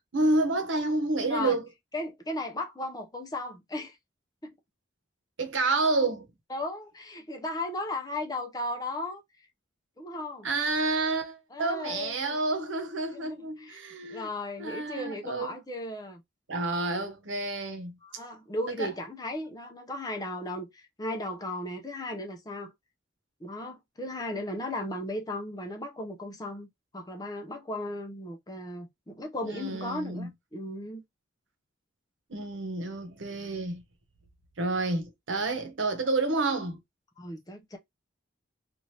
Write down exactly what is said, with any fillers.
Ôi, ôi, bó tay hông hông nghĩ ra Rồi, được. cái cái này bắc qua một con sông. Cây cầu. Đúng, người ta hay nói là hai đầu cầu đó, đúng hông? À, Tố Ơ. mẹo. Rồi, hiểu chưa? Hiểu câu Ừ. hỏi chưa? Rồi, ô kê. Đó, đuôi thì chẳng thấy, nó nó có hai đầu đầu hai đầu cầu nè, thứ hai nữa là sao? Đó, thứ hai nữa là nó làm bằng bê tông và nó bắc qua một con sông, hoặc là ba bắc qua một, à, bắc qua biển cũng có nữa. Ừm. Ừm. Ừm, ô kê. Rồi, tới tôi tới tui, đúng hông? Rồi, tới ch